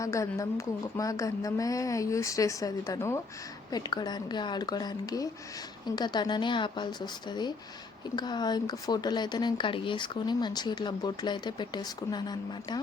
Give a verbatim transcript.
గంధం కుంకుమ గంధమే యూస్ చేస్తుంది తను పెట్టుకోవడానికి ఆడుకోవడానికి. ఇంకా తననే ఆపాల్సి వస్తుంది. ఇంకా ఇంకా ఫోటోలు అయితే నేను కడిగేసుకొని మంచిగా ఇట్లా బొట్లు అయితే పెట్టేసుకున్నాను అనమాట.